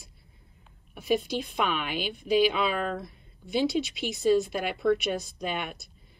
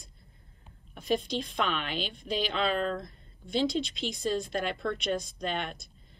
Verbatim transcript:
a fifty-five. They are vintage pieces that I purchased that